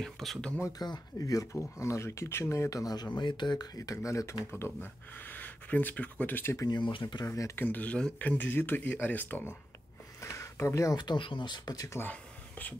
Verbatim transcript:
Посудомойка Whirlpool, она же KitchenAid, она же Maytag и так далее и тому подобное. В принципе, в какой-то степени ее можно приравнять к кондизиту и Арестону. Проблема в том, что у нас потекла посудомойка.